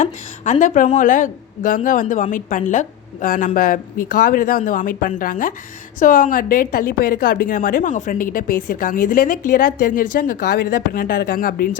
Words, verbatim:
அந்த ப்ரோமோவில் கங்கா வந்து வாமிட் பண்ணல, நம்ம காவிரி தான் வந்து வாமிட் பண்ணுறாங்க. ஸோ அவங்க டேட் தள்ளி போயிருக்கு அப்படிங்கிற மாதிரியும் அவங்க ஃப்ரெண்டுக்கிட்ட பேசியிருக்காங்க. இதுலேருந்தே கிளியராக தெரிஞ்சிருச்சு அங்கே காவிரி தான் ப்ரெக்னெண்ட்டாக இருக்காங்க அப்படின்னு